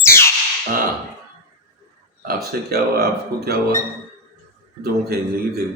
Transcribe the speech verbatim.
हाँ, आपसे क्या हुआ? आपको क्या हुआ? तुम कहीं